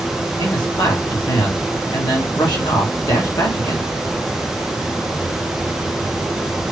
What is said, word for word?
He smacked his hand, and then, rushing off, dashed back again.